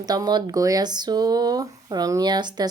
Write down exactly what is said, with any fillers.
টমটমত গৈ আছোঁ ৰঙিয়া ষ্টেচন